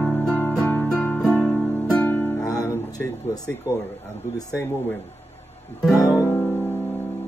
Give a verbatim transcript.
and change to a C chord and do the same movement down